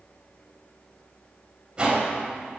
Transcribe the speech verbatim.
(no speech)